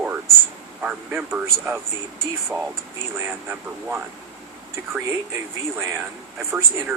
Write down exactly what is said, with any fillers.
boards are members of the default V LAN number one. To create a V LAN, I first enter